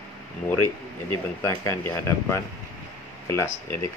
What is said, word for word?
murid, jadi bentangkan di hadapan kelas. Jadi